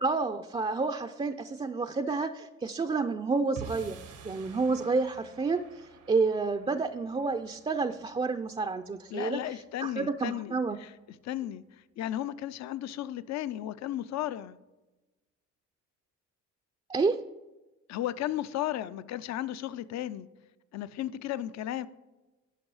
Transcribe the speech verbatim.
آه، فهو حرفيًا أساسًا واخدها كشُغلة من وهو صغير، يعني من وهو صغير حرفيًا آآ بدأ إن هو يشتغل في حوار المصارعة، أنتِ لأ، متخيّلة؟ لأ، استني، واخدها استني، كمحتوى. استني، يعني هو ما كانش عنده شغل تاني، هو كان مصارع، إيه؟ هو كان مصارع ما كانش عنده شغل تاني، أنا فهمت كده من كلامِك.